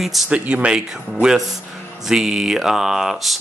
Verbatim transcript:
that you make with the uh,